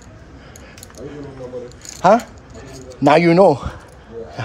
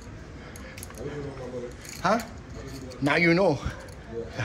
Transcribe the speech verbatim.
Huh? Now you know.